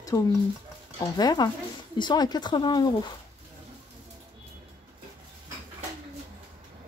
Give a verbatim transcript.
tomes en verre. Ils sont à quatre-vingts euros.